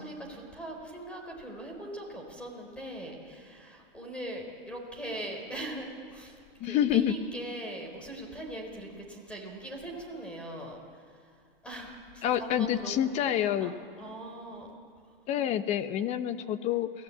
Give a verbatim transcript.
소리가 좋다고 생각을 별로 해본 적이 없었는데 오늘 이렇게 대리님께 목소리 좋다는 이야기 들으니까 진짜 용기가 샘솟네요. 아, 진짜 아, 아, 근데 너무너무 진짜예요. 아, 네, 네. 왜냐면 저도